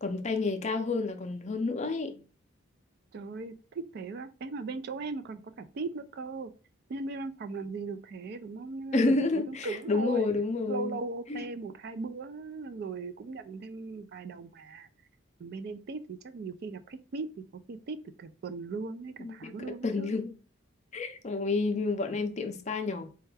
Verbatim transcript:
còn tay nghề cao hơn là còn hơn nữa ấy. Trời ơi, thích thế á. Em mà bên chỗ em mà còn có cả tip nữa cơ. Nhân viên văn phòng làm gì được thế, đúng không? Nhân viên chỉ cứng cứng Đúng rồi, thôi. đúng Lâu rồi. lâu ô tê một hai bữa rồi cũng nhận thêm vài đồng mà. Bên em tip thì chắc nhiều khi gặp khách vi ai pi thì có khi tip được cả tuần lương hay cả tháng Cả lương tuần cơ. lương. Ôi, nhưng bọn em tiệm spa nhỏ.